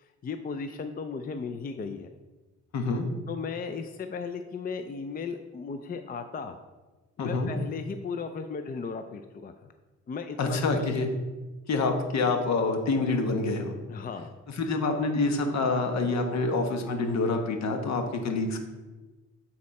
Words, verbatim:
ये पोज़ीशन तो मुझे मिल ही गई है। हुँ, हुँ। तो मैं इससे पहले कि मैं ईमेल मुझे आता, हुँ, मैं हुँ। पहले ही पूरे ऑफ़िस में ढिंढोरा पीट चुका था। मैं इतना अच्छा कि ज़्यादा कि आप कि आप अ, टीम लीड बन गए हो। हाँ। तो फिर जब आपने ये सब अ, ये आपने ऑफ़िस में ढिंढोरा पीटा तो आपके कलीग्स